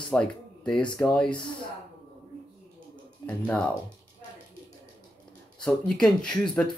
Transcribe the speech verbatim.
like this, guys, and now. So you can choose between